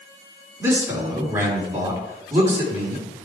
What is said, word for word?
This fellow, Randall thought, looks at me